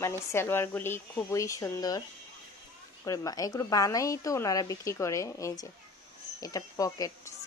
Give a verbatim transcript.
মানে সালোয়ারগুলি খুবই সুন্দর করে, এগুলো বানাই তো ওনারা বিক্রি করে। এই যে এটা পকেট